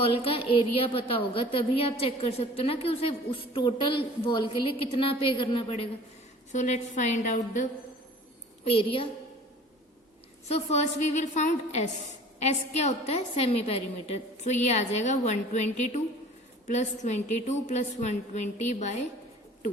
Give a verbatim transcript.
Wall का area पता होगा तभी आप चेक कर सकते हो ना कि उसे उस टोटल वॉल के लिए कितना पे करना पड़ेगा। So let's find out the area. So first we will found S. S क्या होता है? Semi perimeter. सो ये आ जाएगा one twenty two plus twenty two plus one twenty by two.